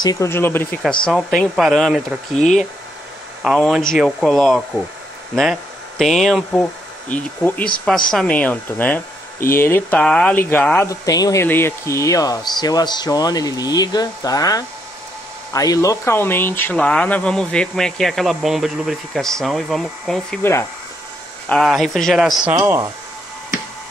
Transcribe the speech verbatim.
Ciclo de lubrificação tem o parâmetro aqui, aonde eu coloco, né, tempo e espaçamento, né? E ele tá ligado, tem o relé aqui, ó. Se eu aciono, ele liga, tá? Aí localmente lá nós vamos ver como é que é aquela bomba de lubrificação e vamos configurar. A refrigeração, ó,